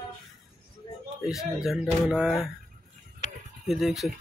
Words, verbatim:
इसमें झंडा बनाया है, ये देख सकते